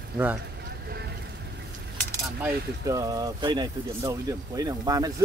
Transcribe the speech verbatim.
Vâng. Tàn bay từ cây này từ điểm đầu đến điểm cuối này khoảng ba mét rưỡi.